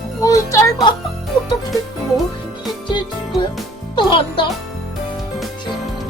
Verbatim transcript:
어 짧아. 어떡해. 뭐 이제 찐 거야? 더 한다.